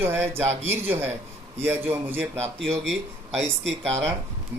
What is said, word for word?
जो है जागीर जो है यह जो मुझे प्राप्ति होगी, इसके कारण